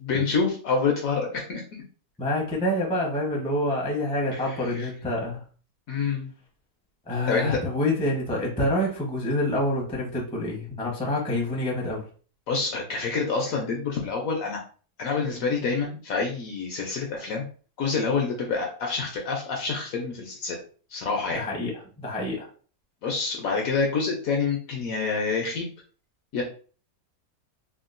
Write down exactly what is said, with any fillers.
بنشوف او بنتفرج. ما كده بقى فاهم اللي هو اي حاجه تعبر ان انت. امم. طب آه انت. طب وايه تاني؟ طيب انت رايك في الجزئين الاول والتاني في ديدبول ايه؟ انا بصراحه كيفوني جامد قوي. بص كفكره اصلا ديدبول في الاول، انا انا بالنسبه لي دايما في اي سلسله افلام الجزء الاول ده بيبقى افشخ في أف افشخ فيلم في السلسله صراحه ده يعني. حقيقه ده حقيقه. بص بعد كده الجزء الثاني ممكن يا يا يخيب، يا